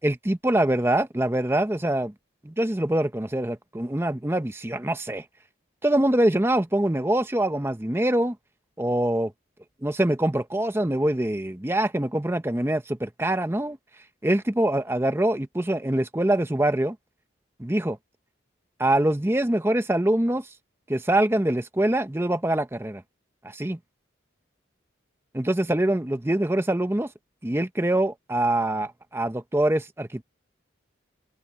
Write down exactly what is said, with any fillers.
El tipo, la verdad, la verdad, o sea, yo sí se lo puedo reconocer, o sea, con una, una visión, no sé. Todo el mundo me ha dicho, no, pues pongo un negocio, hago más dinero, o no sé, me compro cosas, me voy de viaje, me compro una camioneta súper cara, ¿no? El tipo a- agarró y puso en la escuela de su barrio, dijo, a los diez mejores alumnos que salgan de la escuela, yo les voy a pagar la carrera. Así. Entonces salieron los diez mejores alumnos y él creó a, a doctores, arquitectos